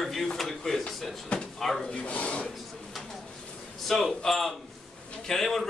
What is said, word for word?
Review for the quiz, essentially. Our review for the quiz. So, um, can anyone